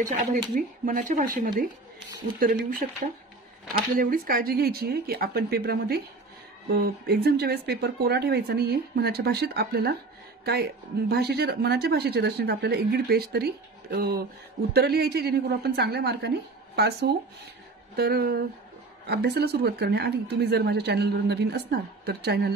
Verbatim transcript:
त्याच्या आधारे तुम्ही मनाच्या भाषेमध्ये उत्तर लिहू शकता। आपल्याला एवढीच काळजी घ्यायची आहे की आपण पेपरामध्ये एक्झामच्या वेळेस पेपर कोरा ठेवायचा नाहीये। मनाच्या भाषेत आपल्याला काय भाषेचे मनाच्या भाषेच्या रचनेत आपल्याला एक दीड पेज तरी उत्तर लिहायचे, जेणेकरून आपण चांगल्या मार्काने पास होऊ। तर अभ्यासाला सुरुवात करण्याआधी तुम्ही जर माझ्या चॅनलवर नवीन असणार तर चॅनल